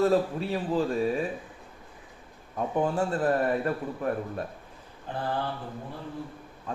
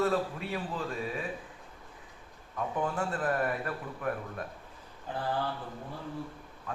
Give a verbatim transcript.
புரியும் போது அப்போ வந்து அந்த இதை கொடுப்பாரு உள்ள. ஆனால் அந்த உணர்வு